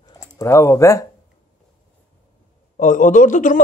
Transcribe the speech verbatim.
Bravo be. O, o da orada durma.